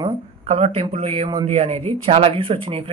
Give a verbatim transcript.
కల్వర్ temple లో ఏముంది అనేది చాలా వ్యూస్ వచ్చినాయి.